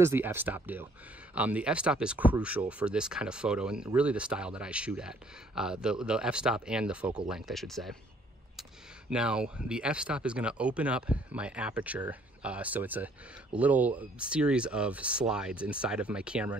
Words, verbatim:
does the f-stop do? Um, the f-stop is crucial for this kind of photo and really the style that I shoot at. Uh, the, the f-stop and the focal length, I should say. Now, the f-stop is going to open up my aperture, uh, so it's a little series of slides inside of my camera.